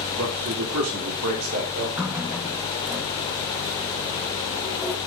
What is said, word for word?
But the person who breaks that bill.